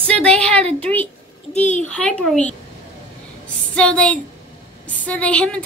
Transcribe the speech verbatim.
So they had a three D hyperwing. So they, so they hypnotized